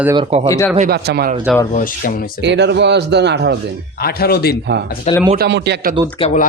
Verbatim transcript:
এবার কখন এটার ভাই বাচ্চা মারা যাওয়ার বয়স কেমন হয়েছে? এটার বয়স ধরেন আঠারো দিন। আঠারো দিন, হ্যাঁ। আচ্ছা, তাহলে মোটামুটি একটা দুধ কেবল